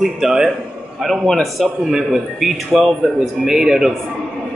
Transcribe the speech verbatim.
diet. I don't want to supplement with B twelve that was made out of